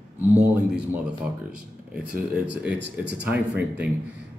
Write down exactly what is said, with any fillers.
mauling these motherfuckers. It's a, it's it's it's a time frame thing.